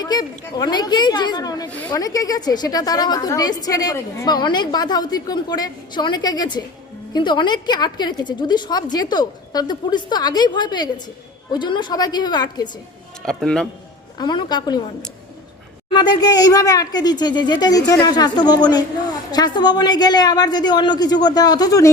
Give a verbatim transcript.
অনেকেই যে অনেকে গেছে সেটা তারা হয়তো দেশ ছেড়ে বা অনেক বাধা অতিক্রম করে সে অনেকে গেছে, কিন্তু অনেককে আটকে রেখেছে। যদি সব যেত তাহলে তো পুলিশ তো আগেই ভয় পেয়ে গেছে, ওই জন্য সবাইকে এইভাবে আটকেছে। আপনার নাম? আমার নাম কাকলি মণ্ডল। আমাদেরকে এইভাবে আটকে দিচ্ছে যে যেতে দিচ্ছে না স্বাস্থ্য ভবনে, স্বাস্থ্য ভবনে গেলে আবার যদি অন্য কিছু করতে হয়, অথচ